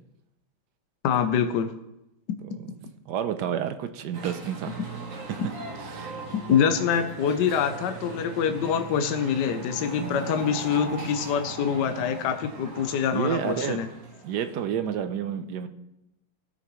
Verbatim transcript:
हाँ बिल्कुल। तो और बताओ यार कुछ इंटरेस्टिंग सा। जस्ट मैं खोज ही रहा था तो मेरे को एक दो और क्वेश्चन मिले, जैसे कि प्रथम विश्व युद्ध किस वर्ष शुरू हुआ था, ये काफी पूछे जाने ये वाला अरे क्वेश्चन है। ये तो ये मजा ये, ये